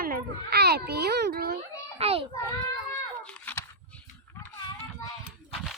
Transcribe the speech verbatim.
అయిపోయి ఉండ్రు అయిపోయి